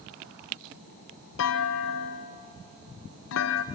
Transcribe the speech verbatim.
(no speech)